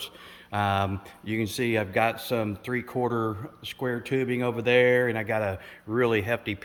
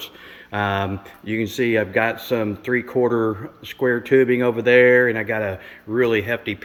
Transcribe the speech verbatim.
Um, you can see I've got some three quarter square tubing over there, and I got a really hefty